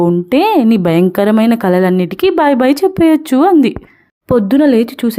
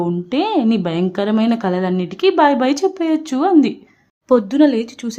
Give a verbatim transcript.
ఉంటే నీ భయంకరమైన కలలన్నిటికీ బాయ్ బాయ్ చెప్పేయచ్చు అంది. పొద్దున లేచి చూసే